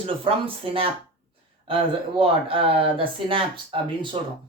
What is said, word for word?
from synapse uh, what uh, the synapse அப்படின்னு சொல்றோம்.